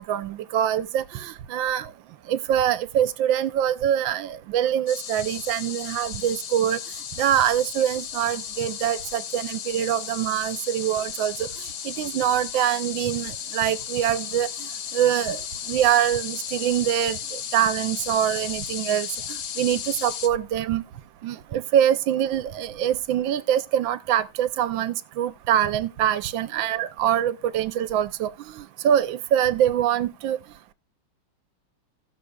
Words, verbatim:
wrong because uh, if uh, if a student was uh, well in the studies and have their score, the other students not get that such an a period of the marks rewards also. It is not and been like we are the uh, we are stealing their talents or anything else. We need to support them. Mm, if a single a single test cannot capture someone's true talent, passion, and or potentials also. So if uh, they want to